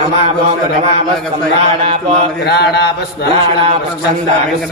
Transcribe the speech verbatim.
Nama